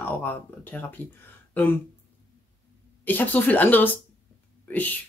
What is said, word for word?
Aura-Therapie. Ähm, ich habe so viel anderes. Ich